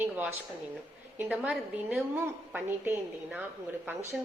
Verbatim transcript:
நீங்க வாஷ் பண்ணிடணும். இந்த மாதிரி தினமும் பண்ணிட்டே இருந்தீங்கன்னா உங்களுக்கு ஃபங்க்ஷன்